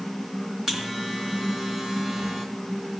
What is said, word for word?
(no speech)